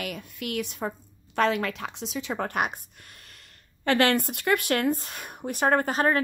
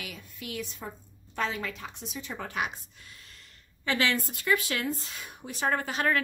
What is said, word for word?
fees for filing my taxes through TurboTax. And then subscriptions, we started with one hundred